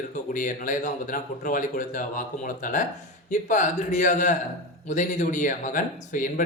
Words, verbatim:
இருக்கக்கூடிய நிலையை தான் பார்த்தீங்கன்னா குற்றவாளி கொடுத்த வாக்குமூலத்தால் இப்போ அதிரடியாக உதயநிதியுடைய மகன் ஸோ எண்பத்தி